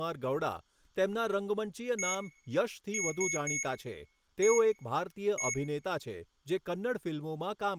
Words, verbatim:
કુમાર ગૌડા તેમના રંગમંચીય નામ યશથી વધુ જાણીતા છે. તેઓ એક ભારતીય અભિનેતા છે જે કન્નડ ફિલ્મોમાં કામ